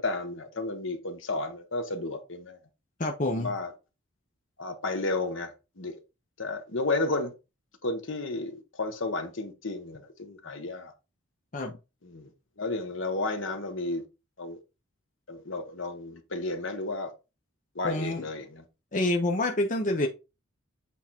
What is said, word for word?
ตามเนี่ยถ้ามันมีคนสอนมันก็สะดวกใช่ไหมครับผมว่าไปเร็วไงเด็กจะยกเว้นคนคนที่พรสวรรค์จริงๆอ่ะซึ่งหายากครับแล้วอย่างเราว่ายน้ำเรามีเราเราลองไปเรียนไหมหรือว่าว่ายเองเลยนะเออผมว่ายเป็นตั้งแต่เด็ก